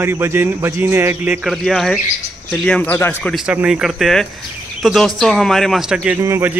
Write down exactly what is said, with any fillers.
हमारी बजी बजी ने एग लेग कर दिया है। चलिए हम ज़्यादा इसको डिस्टर्ब नहीं करते हैं। तो दोस्तों हमारे मास्टर केज में बजी